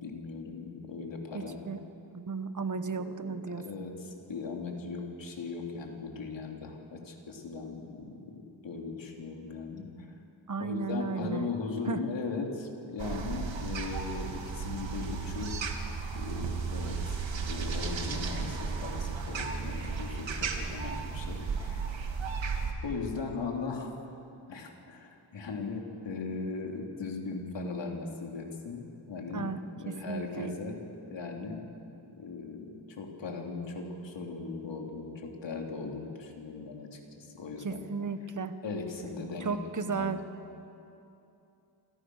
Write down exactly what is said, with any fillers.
Bilmiyorum. Öyle para. Hiçbir hı, amacı yok değil mi diyorsun? Evet, bir amacı yok, bir şey yok yani bu dünyada. Açıkçası ben böyle düşünüyorum yani. O Aynen yüzden para ve öyle. huzur mu? Evet. Yani e, ikisinin bir üçü e, evet e, olsun maalesef para sayesinde huzur tabii önemli bir şey. O yüzden Allah yani e, düzgün paralar nasip etsin. Hani Ah, kesinlikle. herkese yani e, çok paranın çok sorumluluk olduğunu, çok derdi olduğunu düşünüyorum ben açıkçası. O yüzden Kesinlikle. her ikisini de Çok dengelemek güzel. lazım.